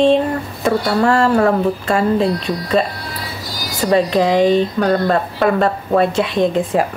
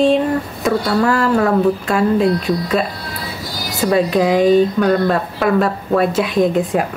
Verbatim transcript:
terutama melembutkan dan juga sebagai melembab pelembab wajah ya guys ya.